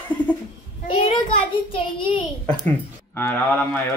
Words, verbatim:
రావాలమ్మా.